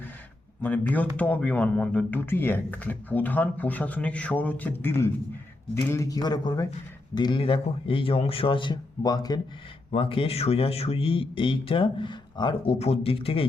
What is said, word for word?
মানে বৃহত্তম বিমানবন্দর দুটি এক, তাহলে প্রধান প্রশাসনিক শহর হচ্ছে দিল্লি। দিল্লি কী করে করবে? দিল্লি দেখো এই যে অংশ আছে বাঁকের, বাঁকে সোজাসুজি এইটা আর ওপর দিক থেকে